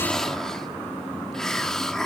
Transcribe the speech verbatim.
(no speech)